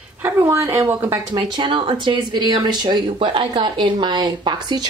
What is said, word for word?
Hi everyone, and welcome back to my channel. On today's video I'm going to show you what I got in my BoxyCharm